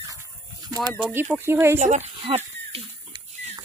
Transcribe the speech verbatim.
মই বগী পক্ষী হৈ আহিছো লগত